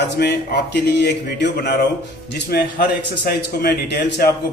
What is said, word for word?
आज मैं आपके लिए एक वीडियो बना रहा हूँ जिसमें हर एक्सरसाइज को मैं डिटेल से आपको